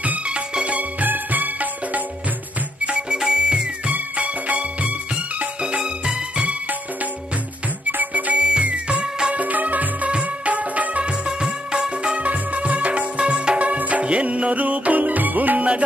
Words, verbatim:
ఎన్నో రూపులు ఉన్న